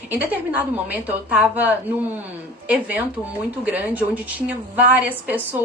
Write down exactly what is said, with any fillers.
Em determinado momento eu tava num evento muito grande, onde tinha várias pessoas